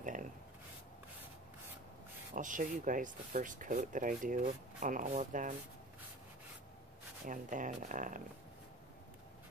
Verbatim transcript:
Then I'll show you guys the first coat that I do on all of them, and then um,